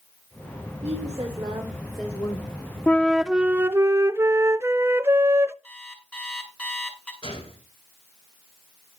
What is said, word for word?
He says love, says woman.